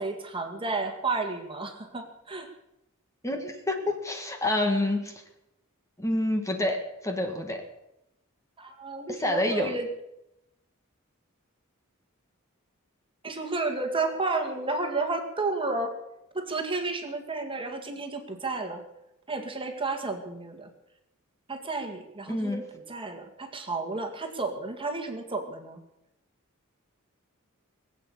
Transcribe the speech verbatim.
得藏在画里吗？嗯嗯嗯，不对，不对，不对，啊，为什么闪的有，会有一个为什么会有人在画里，然后人还动了？他昨天为什么在那儿，然后今天就不在了？他也不是来抓小姑娘的，他在里，然后他又嗯，不在了，他逃了，他走了，那他为什么走了呢？